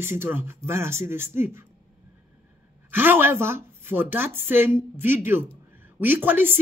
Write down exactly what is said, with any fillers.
listen to am, Vera still dey sleep. However, for that same video, we equally see